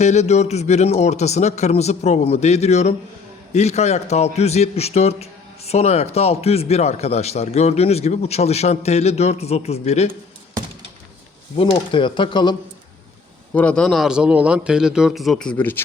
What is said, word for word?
T L dört yüz birin ortasına kırmızı probamı değdiriyorum. İlk ayakta altı yüz yetmiş dört, son ayakta altı yüz bir arkadaşlar. Gördüğünüz gibi bu çalışan T L dört yüz otuz biri bu noktaya takalım. Buradan arızalı olan T L dört yüz otuz biri